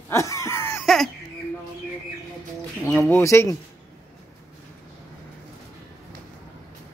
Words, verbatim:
Mga busing.